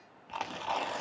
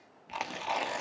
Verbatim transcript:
(no speech)